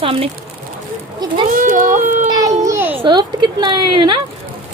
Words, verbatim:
सामने कितना सॉफ्ट है ये, सॉफ्ट कितना है, है ना।